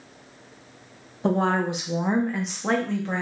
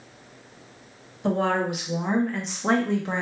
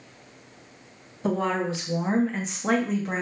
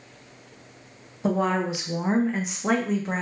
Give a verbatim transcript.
The water was warm and slightly brown.